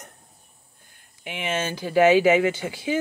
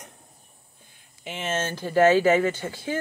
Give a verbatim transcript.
And today David took his